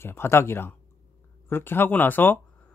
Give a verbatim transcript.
이렇게 바닥이랑 그렇게 하고 나서